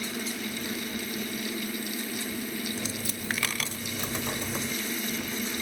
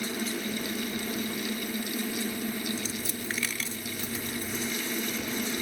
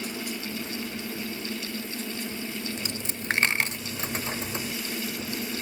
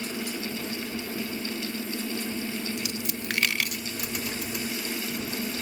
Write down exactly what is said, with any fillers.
(no speech)